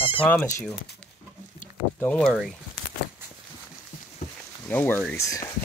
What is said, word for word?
I promise you. Don't worry. No worries.